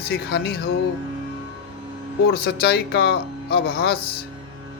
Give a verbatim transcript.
सिखानी हो और सच्चाई का आभास